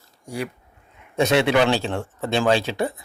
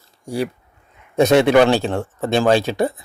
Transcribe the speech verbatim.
ഈ വിഷയത്തിൽ വർണ്ണിക്കുന്നത്. പദ്യം വായിച്ചിട്ട്